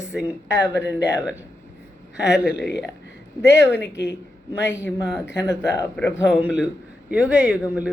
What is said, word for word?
Singh ever and ever. హల్లెలూయా. దేవునికి మహిమ, ఘనత, ప్రభావములు యుగ యుగములు